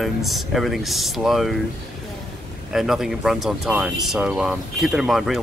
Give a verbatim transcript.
Everything's slow and nothing runs on time, so um, keep that in mind. Bring